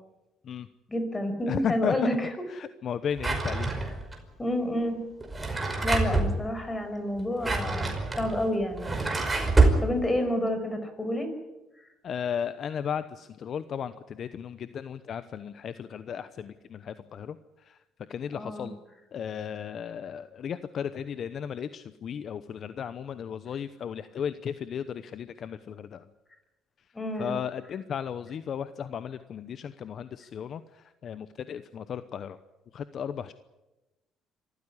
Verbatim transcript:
إمم. جدًا، مش عايزة أقول لك. ما هو باين إن أنتِ عليكِ. إمم، إمم. لا، لأ، بصراحة يعني الموضوع صعب أوي يعني. طَب أنت إيه الموضوع اللي كنت هتحكيه لي؟ آآ أنا بعد السنترال طبعًا كنت اتضايقت منهم جدًا، وأنتِ عارفة إن الحياة في الغردقة أحسن بكتير من الحياة في القاهرة، فكان إيه اللي آه. حصل، آآ رجعت القاهرة تاني لإن أنا ما لقيتش في وي أو في الغردقة عمومًا الوظايف أو الاحتواء الكافي اللي يقدر يخلّيني أكمّل في الغردقة. إمم. فقدّمت على وظيفة، واحد صاحبي عمل لي recommendation كمهندس صيانة آآ مبتدئ في مطار القاهرة، وخدت أربع ش